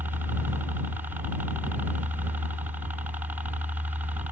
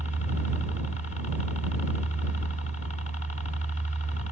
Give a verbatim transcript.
(no speech)